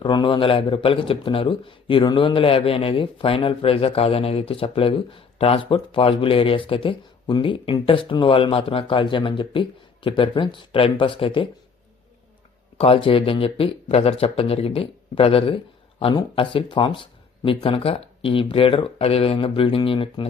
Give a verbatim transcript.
రెండు వందల యాభై రూపాయలకి చెప్తున్నారు. ఈ రెండు వందల యాభై అనేది ఫైనల్ ప్రైజా కాదనేది అయితే చెప్పలేదు. ట్రాన్స్పోర్ట్ పాసిబుల్ ఏరియాస్కి అయితే ఉంది. ఇంట్రెస్ట్ ఉన్న వాళ్ళు మాత్రమే కాల్ చేయమని చెప్పి చెప్పారు ఫ్రెండ్స్. టైం పాస్కి అయితే కాల్ చేయొద్దని చెప్పి బ్రదర్ చెప్పడం జరిగింది. బ్రదర్ది అను అసిల్ ఫార్మ్స్. మీకు కనుక ఈ బ్రీడర్ అదేవిధంగా బ్రీడింగ్ యూనిట్